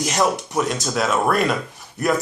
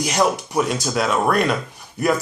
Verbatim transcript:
helped put into that arena, you have to